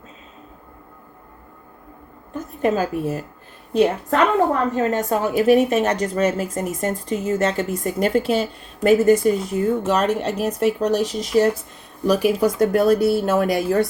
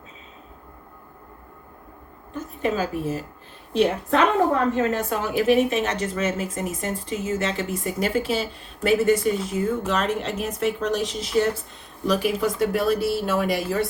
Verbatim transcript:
I think that might be it. Yeah, so I don't know why I'm hearing that song. If anything I just read makes any sense to you, that could be significant. Maybe this is you guarding against fake relationships, looking for stability, knowing that you're